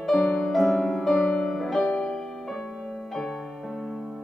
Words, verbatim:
(no speech)